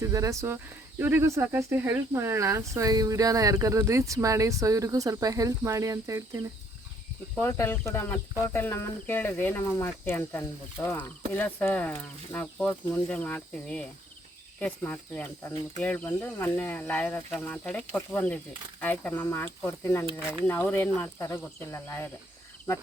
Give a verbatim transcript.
ಇದ್ದಾರೆ. ಸೊ ಇವರಿಗೂ ಸಾಕಷ್ಟು ಹೆಲ್ಪ್ ಮಾಡೋಣ. ಸೊ ಈ ವಿಡಿಯೋನ ಯಾರಿಗಾರು ರೀಚ್ ಮಾಡಿ, ಸೊ ಇವರಿಗೂ ಸ್ವಲ್ಪ ಹೆಲ್ಪ್ ಮಾಡಿ ಅಂತ ಹೇಳ್ತೀನಿ. ಕೋರ್ಟಲ್ಲಿ ಕೂಡ ಮತ್ತು ಕೋರ್ಟಲ್ಲಿ ನಮ್ಮನ್ನು ಕೇಳಿದೆ ನಮ್ಮ ಮಾಡ್ತೀವಿ ಅಂತ ಅಂದ್ಬಿಟ್ಟು, ಇಲ್ಲ ಸರ್ ನಾವು ಕೋರ್ಟ್ ಮುಂದೆ ಮಾಡ್ತೀವಿ, ಕೇಸ್ ಮಾಡ್ತೀವಿ ಅಂತ ಅಂದ್ಬಿಟ್ಟು ಹೇಳಿ ಬಂದು ಮೊನ್ನೆ ಲಾಯರ್ ಹತ್ರ ಮಾತಾಡಿ ಕೊಟ್ಟು ಬಂದಿದ್ವಿ. ಆಯ್ತಮ್ಮ ಮಾಡಿಕೊಡ್ತೀನಿ ಅಂದಿದ್ರೆ ಇನ್ನು ಅವ್ರು ಏನು ಮಾಡ್ತಾರೋ ಗೊತ್ತಿಲ್ಲ ಲಾಯರ್. ಮತ್ತು